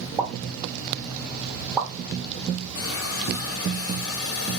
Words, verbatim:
(no speech)